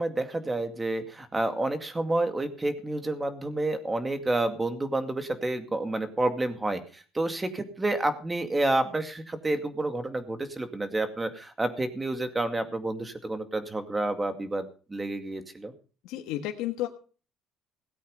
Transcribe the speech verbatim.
সময় দেখা যায় যে আ অনেক সময় ওই ফেক নিউজের মাধ্যমে অনেক আ বন্ধু-বান্ধবের সাথে গ মানে প্রবলেম হয়। তো সেক্ষেত্রে আপনি এ আপনার সাথে এরকম কোনো ঘটনা ঘটেছিল কিনা? যে আপনার আ ফেক নিউজের কারণে আপনার বন্ধুর সাথে কোনো একটা ঝগড়া বা বিবাদ লেগে গিয়েছিল? জি, এটা কিন্তু